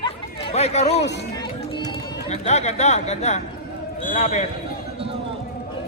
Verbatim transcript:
Bay Karus. Ganda, ganda, ganda. Lapit.